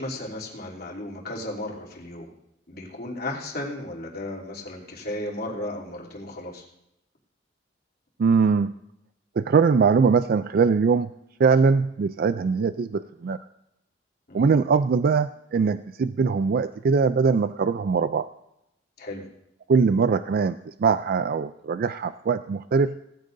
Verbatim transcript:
مثلا اسمع المعلومة كذا مرة في اليوم بيكون احسن ولا ده مثلا كفاية مرة او مرتين وخلاص؟ إمم. تكرار المعلومة مثلًا خلال اليوم فعلًا بيساعدها إن هي تثبت في دماغك، ومن الأفضل بقى إنك تسيب بينهم وقت كده بدل ما تكررهم ورا بعض. حلو. كل مرة كمان تسمعها أو تراجعها في وقت مختلف